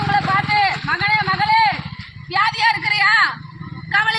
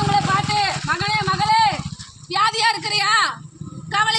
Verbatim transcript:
உங்களை பார்த்து மகனே மகளே வியாதியா இருக்கிறியா கவலை